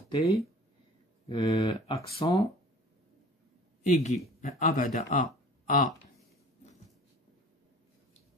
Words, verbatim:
T, euh, accent aigu. Abada, A, A.